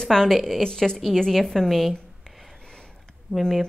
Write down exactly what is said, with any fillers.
found it, it's just easier for me. Remove